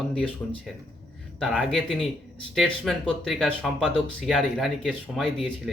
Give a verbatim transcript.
মন দিয়ে শুনছেন। তার আগে তিনি স্টেটসম্যান পত্রিকার সম্পাদক সিআর ইরানিকে সময় দিয়েছিলেন